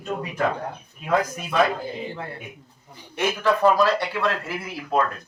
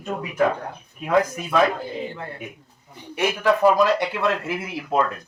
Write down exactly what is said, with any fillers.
Two beta কি হয় সি বাই এ। এই দুটো ফর্মুলা একেবারে ভেরি ভেরি ইম্পর্টেন্ট।